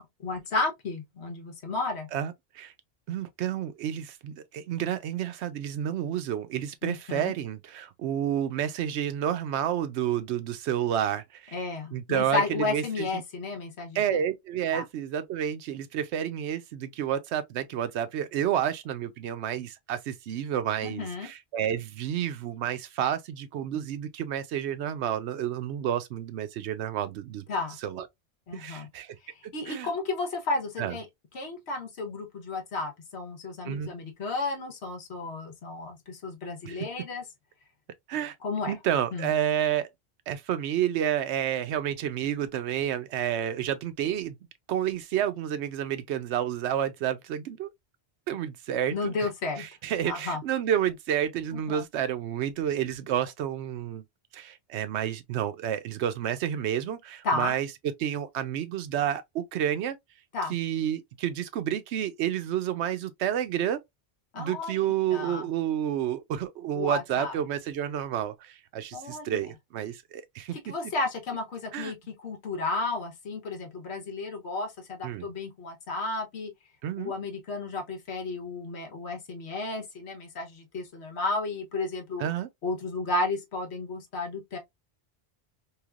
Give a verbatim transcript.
WhatsApp? Onde você mora? Hã? Então, eles é engra é engraçado, eles não usam, eles Uhum. preferem o Messenger normal do do do celular. É, Então é mensa o aquele Messenger SMS, né, mensagem de é, texto. Tá. SMS, exatamente, eles preferem esse do que o WhatsApp, né, que o WhatsApp eu acho, na minha opinião, mais acessível, mais, Uhum. eh, vivo, mais fácil de conduzir do que o Messenger normal. Não eu não gosto muito do Messenger normal do do Tá. celular. Aham. E e como que você faz? Você Hã. tem quem tá no seu grupo de WhatsApp? São os seus amigos Uhum. americanos? São as su são as pessoas brasileiras? Como é? Então, Hum. eh, é família, é realmente amigo também, eh, eu já tentei convencer alguns amigos americanos a usar o WhatsApp, só que não deu muito Não certo. deu certo. Aham. Não deu muito certo, eles não Aham. gostaram muito, eles gostam, eh, mais não, eh, eles gostam do Messenger mesmo, Tá. mas eu tenho amigos da Ucrânia Tá. que que eu descobri que eles usam mais o Telegram do que o Olha. o o o O WhatsApp WhatsApp. ou o Messenger normal. Acho isso estranho, Olha. mas é Que que você acha? Que é uma coisa meio que cultural, assim? Por exemplo, o brasileiro gosta, se adaptou Hum. bem com o WhatsApp, o Uhum. americano já prefere o me o SMS, né, mensagem de texto normal e, por exemplo, Aham. outros lugares podem gostar do Te